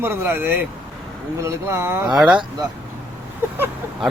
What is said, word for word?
மறந்துடாது உங்களுக்குலாம்